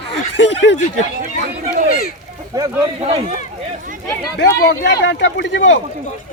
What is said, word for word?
বে বগিয়া ব্যান্ডটা পুড়ি যাব